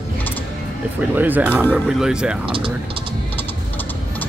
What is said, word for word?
If we lose that hundred, we lose that hundred.